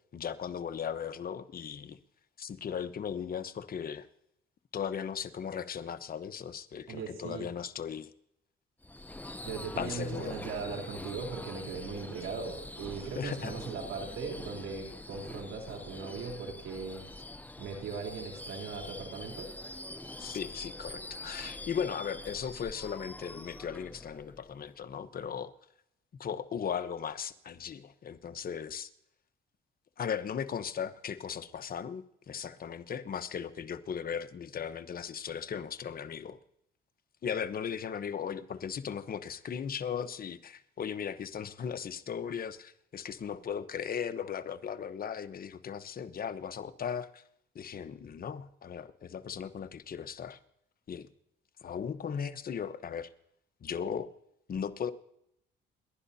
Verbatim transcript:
ya cuando volví a verlo y sí quiero ahí que me digas porque todavía no sé cómo reaccionar, ¿sabes? Este, creo Oye, que todavía no sí, estoy yo, yo tan tenía muchas seguro. ganas ya de hablar contigo porque me quedé muy intrigado. Y creo que ya estamos en la parte donde confrontas a tu novio porque metió a alguien extraño a tu apartamento. Sí, sí, correcto. Y bueno, a ver, eso fue solamente el metió a alguien extraño en el departamento, ¿no? Pero hu- hubo algo más allí. Entonces, a ver, no me consta qué cosas pasaron exactamente, más que lo que yo pude ver literalmente en las historias que me mostró mi amigo. Y a ver, no le dije a mi amigo, oye, porque él sí tomó como que screenshots y, oye, mira, aquí están todas las historias, es que no puedo creerlo, bla, bla, bla, bla, bla. Y me dijo, ¿qué vas a hacer? ¿Ya? ¿Lo vas a votar? Dije, no, a ver, es la persona con la que quiero estar. Y él, aún con esto, yo, a ver, yo no puedo.